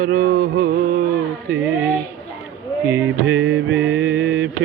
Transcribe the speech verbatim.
হতে কি ভেবে